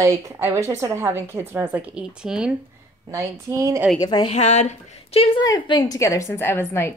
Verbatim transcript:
Like, I wish I started having kids when I was like eighteen, nineteen. Like, if I had, James and I have been together since I was nineteen.